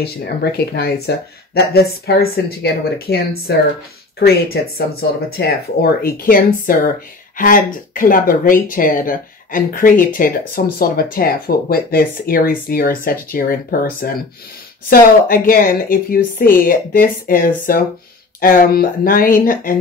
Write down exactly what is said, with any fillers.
and recognize uh, that this person together with a Cancer created some sort of a theft, or a Cancer had collaborated and created some sort of a theft with this Aries, Leo, Sagittarian person. So again, if you see, this is uh, um, nine and